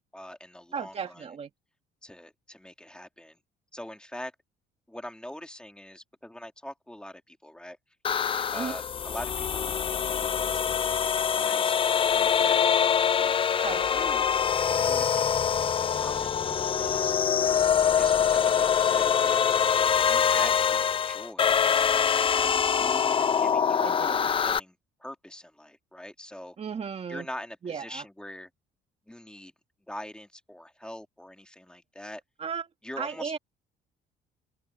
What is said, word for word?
uh, in the Oh, long run definitely. to to make it happen. So in fact, what I'm noticing is because when I talk to a lot of people, right? Uh, Mhm. a lot of people give this specific advice to the point that for for Right. you, I'm noticing the common theme is just with everything you said is that you actually enjoy what you do and it's giving you I a do. fulfilling purpose in life, right? So you're Mhm. not in a Yeah. position where you need guidance or help or anything like that. Um, You're I almost am